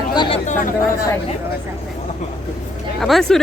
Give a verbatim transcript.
അപ്പൊ